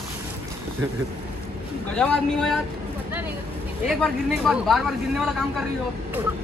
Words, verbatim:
गजब आदमी हो यार, एक बार गिरने के बाद बार बार गिरने वाला काम कर रही हो।